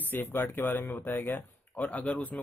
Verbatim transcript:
Safeguard के बारे में बताया गया है। और अगर उसमें